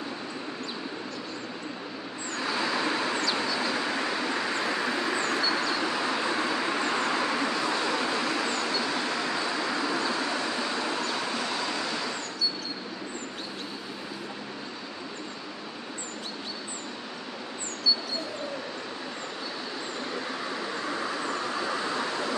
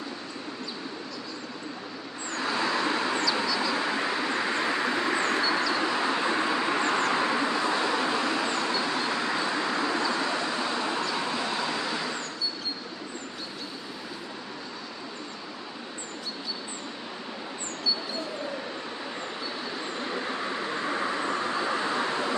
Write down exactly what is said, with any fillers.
(no speech)